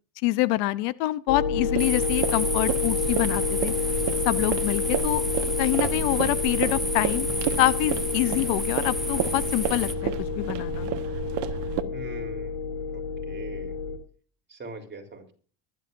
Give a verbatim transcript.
चीज़ें बनानी है, तो हम बहुत ईज़िली जैसे ये कम्फर्ट फूड्स ही बनाते थे, सब लोग मिलके। तो कहीं न कहीं over a period of time काफ़ी ईज़ी हो गया और अब तो बहुत सिंपल लगता है कुछ भी बनाना। हुँ, ओके। समझ गया, समझ